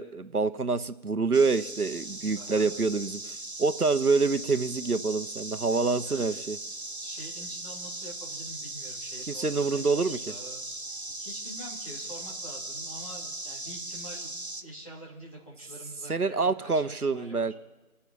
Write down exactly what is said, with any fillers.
balkona asıp vuruluyor ya işte, büyükler yapıyordu bizim. O tarz böyle bir temizlik yapalım seninle, havalansın her şey. Şehrin içinden nasıl yapabilirim bilmiyorum. Şehirde kimsenin umurunda olur mu ki? Hiç bilmiyorum ki, sormak lazım ama yani bir ihtimal eşyalarım değil de komşularımızla. Senin alt komşun belki.